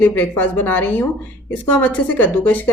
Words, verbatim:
Breakfast बना रही हूँ। इसको हम अच्छे से कद्दूकश